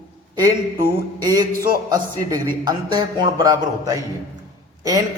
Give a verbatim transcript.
Into एक सौ अस्सी डिग्री अंतः कोण बराबर होता है ये। एन